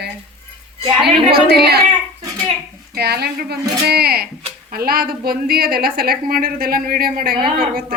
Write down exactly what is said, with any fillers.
ಗೊತ್ತಿಲ್ಲ ಕ್ಯಾಲೆಂಡರ್ ಬಂದಿದೆ ಅಲ್ಲ, ಅದು ಬಂದು ಅದೆಲ್ಲ ಸೆಲೆಕ್ಟ್ ಮಾಡಿರೋದೆಲ್ಲ ವಿಡಿಯೋ ಮಾಡಿ ಹೆಂಗ ಬರುತ್ತೆ.